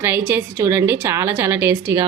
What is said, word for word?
try చేసి చూడండి, చాలా చాలా టేస్టీగా